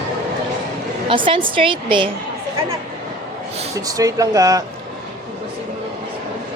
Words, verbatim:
Oh, stand straight, be. Sit straight lang ga.